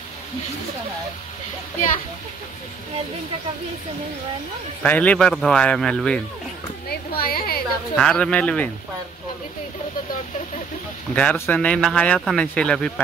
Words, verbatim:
क्या मेलविन का कभी ऐसे नहीं हुआ ना? पहली बार धोआया मेलविन? नहीं धोआया है। हाँ मेलविन अभी तो इधर उधर दौड़ता रहता है। घर से नहीं नहाया था ना, इसीलिए अभी